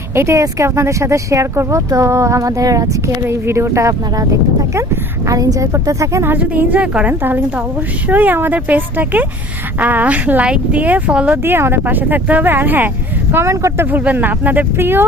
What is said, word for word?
এটাই আজকে আপনাদের সাথে শেয়ার করব। তো আমাদের আজকের এই ভিডিওটা আপনারা দেখতে থাকেন আর এনজয় করতে থাকেন। আর যদি এনজয় করেন তাহলে কিন্তু অবশ্যই আমাদের পেজটাকে লাইক দিয়ে ফলো দিয়ে আমাদের পাশে থাকতে হবে। আর হ্যাঁ, কমেন্ট করতে ভুলবেন না আপনাদের প্রিয়